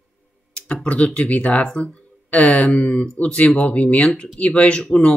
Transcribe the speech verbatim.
a produtividade, um, o desenvolvimento, e vejo o novo